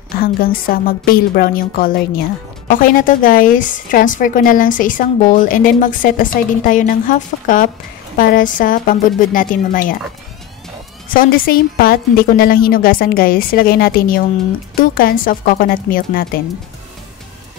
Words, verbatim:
hanggang sa mag pale brown yung color niya. Okay na to guys. Transfer ko na lang sa isang bowl and then mag-set aside din tayo ng half a cup para sa pambudbud natin mamaya. So on the same pot, hindi ko na lang hinugasan guys. Ilagay natin yung two cans of coconut milk natin.